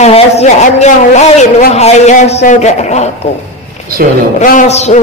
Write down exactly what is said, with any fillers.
Rahasiaan yang lain, wahai saudaraku, Rasul